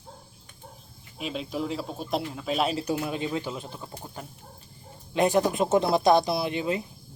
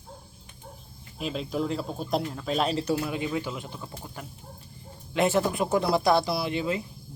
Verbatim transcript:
Eh, balik tulo di kapukutan. Napailain dito mga kajiboy. Tulo sa ito kapukutan. Lahi sa itong sukod ang mata ito mga kajiboy.